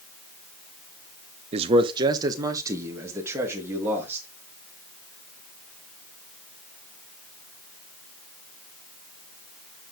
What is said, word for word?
is worth just as much to you as the treasure you lost.